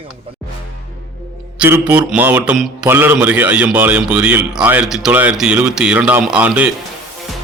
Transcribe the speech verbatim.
திருப்பூர் மாவட்டம் பல்லடம் அருகே ஐயம்பாளையம் பகுதியில் ஆயிரத்தி தொள்ளாயிரத்தி எழுபத்தி இரண்டாம் ஆண்டு